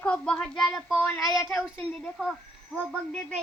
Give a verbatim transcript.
देखो बहुत ज्यादा पवन आया था, उसने देखो वो बगदे पे